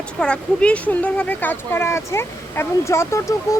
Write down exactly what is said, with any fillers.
কাজ করা, খুবই সুন্দরভাবে কাজ করা আছে এবং যতটুকু